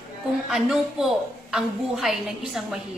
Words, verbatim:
kung ano po ang buhay ng isang mahirap.